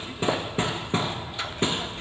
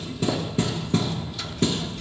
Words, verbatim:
(no speech)